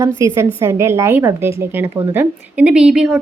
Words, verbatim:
Season സെവൻ്റെ live അപ്ഡേറ്റിലേക്കാണ് പോകുന്നത്. ഇന്ന് B B